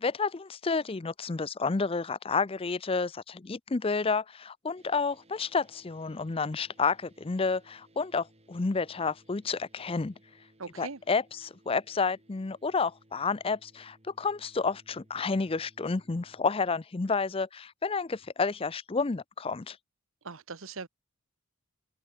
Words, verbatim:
Wetterdienste, die nutzen besondere Radargeräte, Satellitenbilder und auch Messstationen, um dann starke Winde und auch Unwetter früh zu erkennen. Über Okay. Apps, Webseiten oder auch Warn-Apps bekommst du oft schon einige Stunden vorher dann Hinweise, wenn ein gefährlicher Sturm dann kommt. Ach, das ist ja